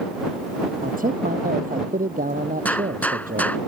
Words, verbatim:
I'll take my oath I'll put it down on that chair, said Joe.